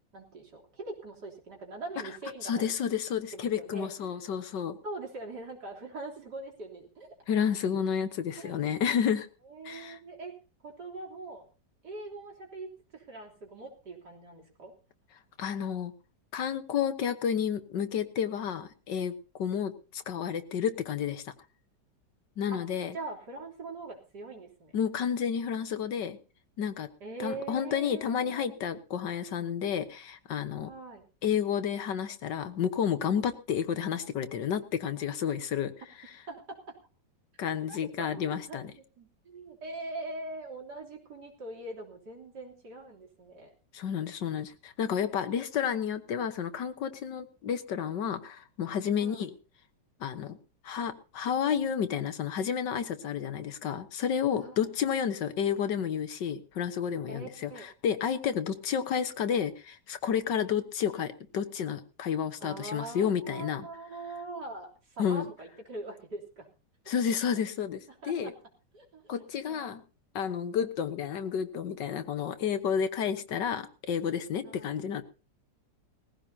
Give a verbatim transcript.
なんていうんでしょう、ケベックもそうでしたっけ、なんか斜めに線が入っそうです、そうです、そうです。てまケベックもすよね。そう、そうそう。そうですよね。なんかフランス語ですよね。フランス語のやつですよね。えー、え、言葉も、英語も喋りつつフランス語もっていう感じなんですか？あの、観光客に向けては、英語も使われてるって感じでした。なのあ、じで、ゃあフランス語の方が強いんですね。もう完全にフランス語で、なんか、た、本当にたまに入えったご飯屋さんで、あー、の、はい。英語で話したら、向こうも頑張って英語で話してくれてるなって感じがすごいする感じがありそうましたね。なんですね。えー、同じ国といえども全然違うんですね。そうなんです、そうなんです。なんかやっぱレストランによっては、その観光地のレストランは、もう初めはい。に、あの、は、How are you? みたいなその初めの挨拶あるじゃないですか。それをどっちも言うんですよ。英語でも言うし、フランス語でも言うんですよ。えで、相手がどっちを返すかで、これからどっちをかえ、どっちの会話をスタートしますよ、みたいな。ああー、さうん。まとか言ってくるわけですか。そうです、そうです、そうです。で、こっちが、あの、グッドみたいな、グッドみたいな、この英語で返したら、英語ですねって感じな